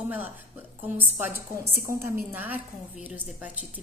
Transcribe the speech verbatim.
como, ela, como se pode se contaminar com o vírus de hepatite